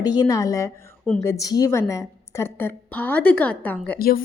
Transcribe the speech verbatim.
அடியினால் உங்கள் ஜீவனை கர்த்தர் பாதுகாத்தாங்க.